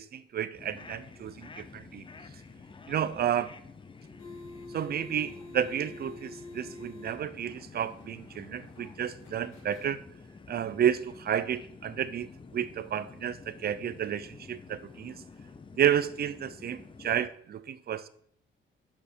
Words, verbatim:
listening to it and then choosing differently. You know, uh, so maybe the real truth is this: we never really stop being children. We just learn better uh, ways to hide it underneath with the confidence, the career, the relationship, the routines. There was still the same child looking for